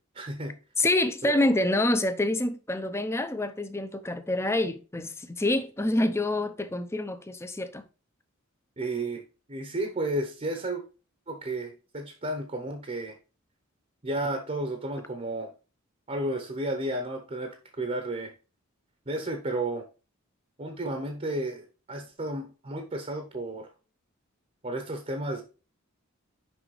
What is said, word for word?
Sí, totalmente, ¿no? O sea, te dicen que cuando vengas guardes bien tu cartera y pues sí, o sea, yo te confirmo que eso es cierto. Y, y sí, pues ya es algo que se ha hecho tan común que ya todos lo toman como algo de su día a día, ¿no? Tener que cuidar de, de eso, pero últimamente ha estado muy pesado por, por estos temas